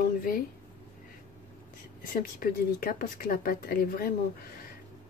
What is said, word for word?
Enlever, c'est un petit peu délicat parce que la pâte elle est vraiment